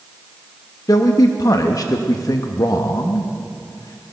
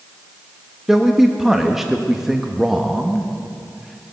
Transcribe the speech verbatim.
Shall we be punished if we think wrong?